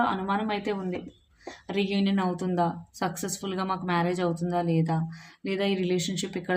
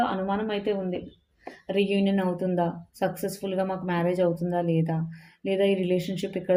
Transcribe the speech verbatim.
అనుమానం అయితే ఉంది. రీయూనియన్ అవుతుందా, సక్సెస్ఫుల్గా మాకు మ్యారేజ్ అవుతుందా లేదా, లేదా ఈ రిలేషన్షిప్ ఇక్కడ